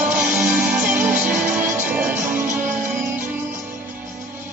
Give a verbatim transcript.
(no speech)